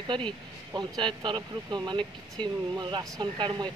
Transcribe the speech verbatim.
पंचायत तरफ माने किसी राशन कार्ड